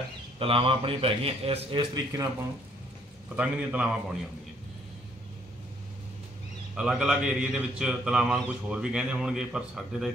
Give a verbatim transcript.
ਤਲਾਵਾਂ ਆਪਣੀਆਂ ਪੈ ਗਈਆਂ। ਇਸ ਇਸ ਤਰੀਕੇ ਨਾਲ ਆਪਾਂ ਪਤੰਗ ਦੀਆਂ ਤਲਾਵਾਂ ਪਾਉਣੀਆਂ ਹੁੰਦੀਆਂ। ਅਲੱਗ ਅਲੱਗ ਏਰੀਏ ਦੇ ਵਿੱਚ ਤਲਾਵਾਂ ਨੂੰ ਕੁਛ ਹੋਰ ਵੀ ਕਹਿੰਦੇ ਹੋਣਗੇ, ਪਰ ਸਾਡੇ ਦਾ